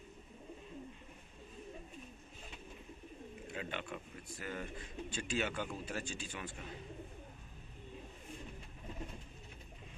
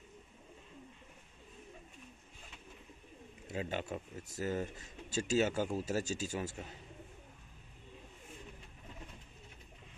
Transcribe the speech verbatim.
Red आका, चिट्टी आका कबूतर है, चिट्टी चोंच का।